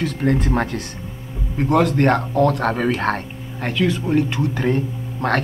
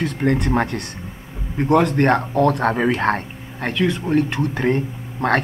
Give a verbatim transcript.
choose plenty matches because their odds are very high. I choose only two, three. My